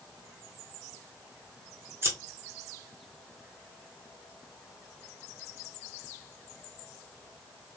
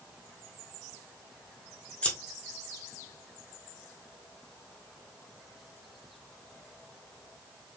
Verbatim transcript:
(no speech)